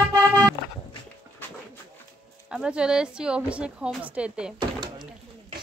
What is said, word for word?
আমরা চলে এসেছি অভিষেক হোমস্টেতে।